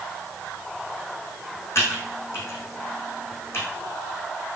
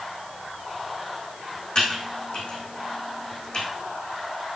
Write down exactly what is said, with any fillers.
(no speech)